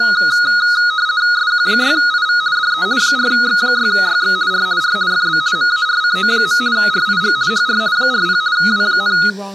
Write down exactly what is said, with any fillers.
want those things. Amen? I wish somebody would have told me that in, when I was coming up in the church. They made it seem like if you get just enough holy, you won't want to do wrong